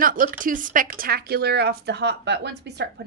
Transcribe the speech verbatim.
not look too spectacular off the hot, but once we start putting